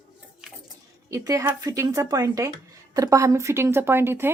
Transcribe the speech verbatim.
इथे हा फिटिंगचा पॉइंट आहे, तर पहा मी फिटिंगचा पॉइंट इथे